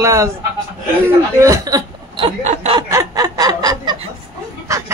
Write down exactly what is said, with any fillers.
kelas.